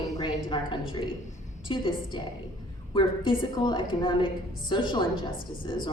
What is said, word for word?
ingrained in our country to this day, where physical, economic, social injustices